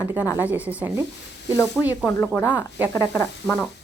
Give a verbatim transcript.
అందుకని అలా చేసేసండి. ఈలోపు ఈ కుండలు కూడా ఎక్కడెక్కడ మనం